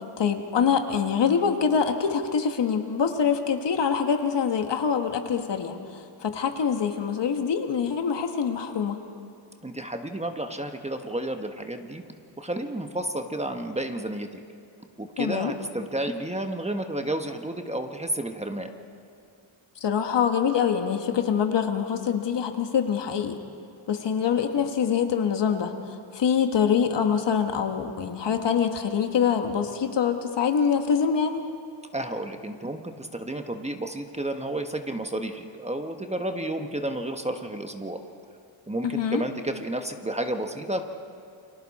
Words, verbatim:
طيب وأنا يعني غالبًا كده أكيد هاكتشف إني باصرف كتير على حاجات مثلًا زي القهوة والأكل السريع، فأتحكم إزاي في المصاريف دي من غير ما أحس إني محرومة؟ أنتِ حددي مبلغ شهري كده صغير للحاجات دي، وخليه منفصل كده عن باقي ميزانيتِك، وبكده تمام. هتستمتعي بيها من غير ما تتجاوزي حدودِك أو تحسي بالحرمان. بصراحة جميل أوي، يعني فكرة المبلغ المنفصل دي هتناسبني حقيقي، بس يعني لو لقيت نفسي زهقت من النظام ده، في طريقة مثلًا أو يعني حاجة تانية تخلّيني كده بسيطة تساعدني إني ألتزم يعني؟ آه هاقول لِك، أنتِ ممكن تستخدمي تطبيق بسيط كده إن هو يسجل مصاريفِك، أو تجربي يوم كده من غير صرف في الأسبوع، وممكن كمان اهم. تكافئي نفسِك بحاجة بسيطة